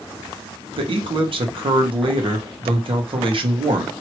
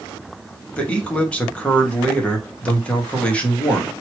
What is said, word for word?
The eclipse occurred later than calculation warned.